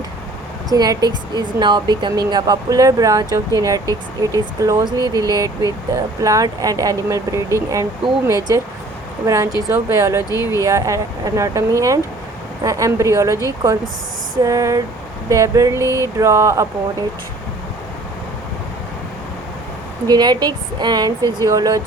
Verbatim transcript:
Genetics is now becoming a popular branch of genetics. It is closely related with uh, plant and animal breeding and two major branches of biology via anatomy and uh, embryology considerably draw upon it. Genetics and physiology.